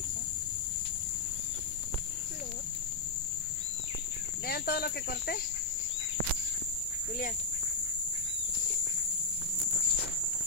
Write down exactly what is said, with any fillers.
Vean todo lo que corté. Julián.